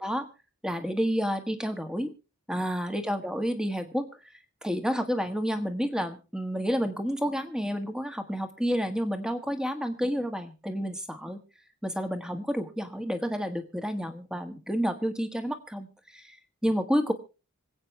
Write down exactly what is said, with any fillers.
Đó, là để đi, ơ, đi trao đổi, à, đi trao đổi đi Hàn Quốc. Thì nói thật với bạn luôn nha, mình biết là ừm, mình nghĩ là mình cũng cố gắng nè, mình cũng cố gắng học này học kia nè, nhưng mà mình đâu có dám đăng ký vô đâu bạn, tại vì mình sợ, mình sợ là mình hổng có đủ giỏi để có thể là được người ta nhận và, kiểu, nộp vô chi cho nó mất công. Nhưng mà cuối cùng